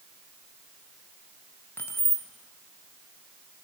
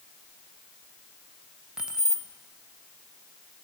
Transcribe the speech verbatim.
(no speech)